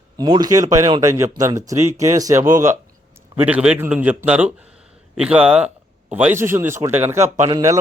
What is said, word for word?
మూడు కేలు పైనే ఉంటాయని చెప్తున్నారండి. త్రీ కేస్ అబోవ్గా వీటికి వెయిట్ ఉంటుందని చెప్తున్నారు. ఇక వయసు విషయం తీసుకుంటే కనుక పన్నెండు నెలల